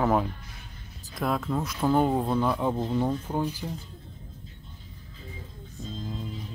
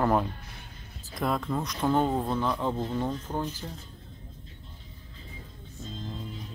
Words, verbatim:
Нормально. Так, ну что нового на обувном фронте?